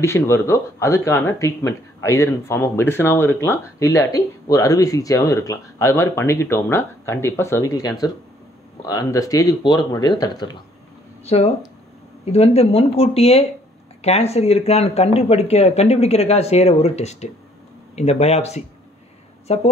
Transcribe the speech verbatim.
Condition வருதோ அதுக்கான treatment Hyder in form of மெடிசனாகவும் இருக்கலாம், இல்லாட்டி ஒரு அறுவை சிகிச்சையாகவும் இருக்கலாம். அது மாதிரி பண்ணிக்கிட்டோம்னா கண்டிப்பாக சர்விக்கல் கேன்சர் அந்த ஸ்டேஜுக்கு போகிறதுக்கு முன்னாடியே தடுத்துடலாம். ஸோ இது வந்து முன்கூட்டியே கேன்சர் இருக்கான்னு கண்டுபிடிக்க கண்டுபிடிக்கிறதுக்காக செய்கிற ஒரு டெஸ்ட்டு இந்த பயாப்சி. சப்போஸ்